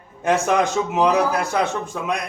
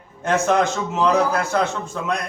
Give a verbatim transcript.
ऐसा शुभ मुहूर्त, ऐसा शुभ समय